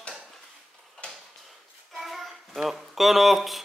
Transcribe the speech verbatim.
Ja, god natt.